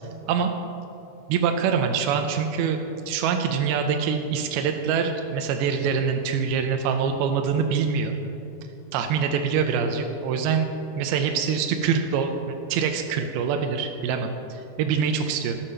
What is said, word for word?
Ama bir bakarım hani şu an çünkü şu anki dünyadaki iskeletler mesela derilerinin, tüylerinin falan olup olmadığını bilmiyor. Tahmin edebiliyor birazcık. O yüzden mesela hepsi üstü kürklü, ol- T-Rex kürklü olabilir. Bilemem. Ve bilmeyi çok istiyorum.